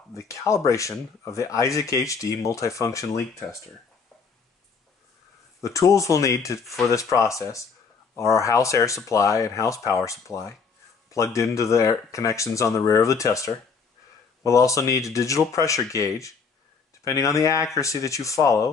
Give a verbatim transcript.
the calibration of the Isaac H D multifunction leak tester. The tools we'll need to, for this process are our house air supply and house power supply plugged into the air connections on the rear of the tester. We'll also need a digital pressure gauge. Depending on the accuracy that you follow,